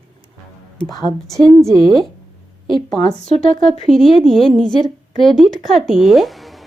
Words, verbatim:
ভাবছেন যে এই পাঁচশো টাকা ফিরিয়ে দিয়ে নিজের ক্রেডিট খাটিয়ে